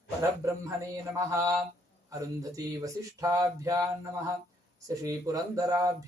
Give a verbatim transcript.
परब्रह्मणे नमः। अरुन्धती वसिष्ठाभ्यां नमः। शशी पुरन्दराभ्यां